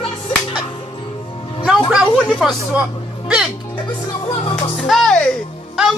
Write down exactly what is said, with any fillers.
Now, who need for so big? Hey!